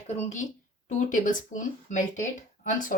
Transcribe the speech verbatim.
करूंगी two tablespoon melted unsalted